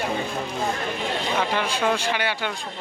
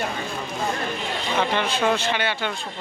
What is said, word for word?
আঠারোশো সাড়ে আঠারোশো